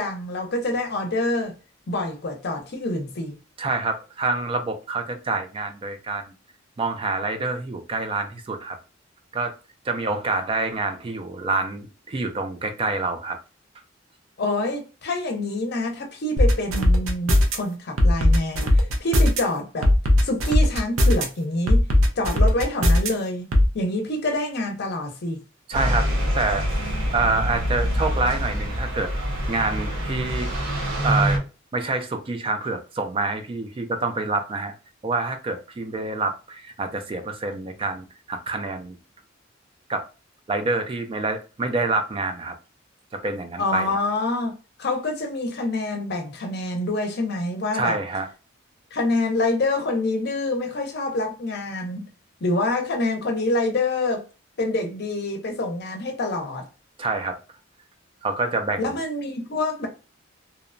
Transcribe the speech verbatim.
เราก็จะได้ออเดอร์บ่อยกว่าจอดที่อื่นสิใช่ครับทางระบบเขาจะจ่ายงานโดยการมองหาไรเดอร์ที่อยู่ใกล้ร้านที่สุดครับก็จะมีโอกาสได้งานที่อยู่ร้านที่อยู่ตรงใกล้ๆเราครับโอ้ยถ้าอย่างนี้นะถ้าพี่ไปเป็นคนขับไลน์แมนพี่ไปจอดแบบสุกี้ช้างเผือกอย่างนี้จอดรถไว้แถวนั้นเลยอย่างนี้พี่ก็ได้งานตลอดสิใช่ครับแต่อาจจะโชคร้ายหน่อยนึงถ้าเกิดงานที่ไม่ใช่สุกี้ช้างเผือกส่งมาให้พี่พี่ก็ต้องไปรับนะฮะเพราะว่าถ้าเกิดพี่ไม่ได้รับอาจจะเสียเปอร์เซ็นต์ในการหักคะแนนกับไรเดอร์ที่ไม่ได้ไม่ได้รับงานนะครับจะเป็นอย่างนั้นไปอ๋อเขาก็จะมีคะแนนแบ่งคะแนนด้วยใช่ไหมว่าใช่ครับคะแนนไรเดอร์คนนี้ดื้อไม่ค่อยชอบรับงานหรือว่าคะแนนคนนี้ไรเดอร์เป็นเด็กดีไปส่งงานให้ตลอดใช่ครับเขาก็จะแบ่งแล้วมันมีพวกแบบ